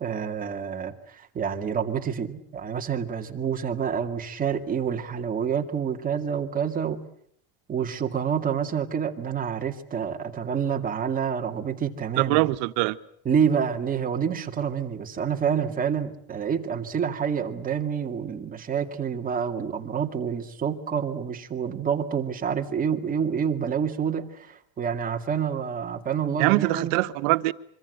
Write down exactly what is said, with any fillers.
آه يعني رغبتي فيه، يعني مثلا البسبوسة بقى والشرقي والحلويات وكذا وكذا و- والشوكولاتة مثلا كده، ده أنا عرفت أتغلب على رغبتي ده برافو تماما. صدقني. ليه بقى؟ ليه؟ هو دي مش شطارة مني، بس أنا فعلا فعلا لقيت أمثلة حية قدامي، والمشاكل بقى والأمراض والسكر ومش والضغط ومش عارف إيه وإيه وإيه وبلاوي سودة، ويعني عافانا عافانا الله يا عم انت جميعا. دخلتنا في الامراض دي.